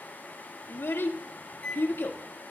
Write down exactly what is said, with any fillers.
Ready? Here we go.